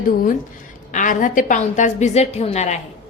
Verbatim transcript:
धुवून अर्धा ते पाऊण तास भिजत ठेवणार आहे.